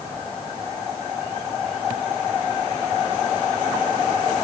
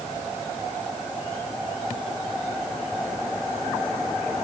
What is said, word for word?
(no speech)